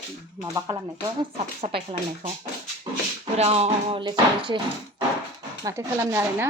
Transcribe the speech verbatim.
माबा खालामनायखौ साफ साफाय खालामनायखौ उनाव लेथ्रा लेथ्रि माथो खालामनो आरोना